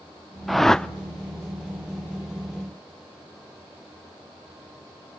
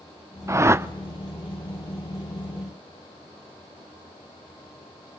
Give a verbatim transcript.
(no speech)